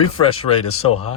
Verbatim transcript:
refresh rate is so high.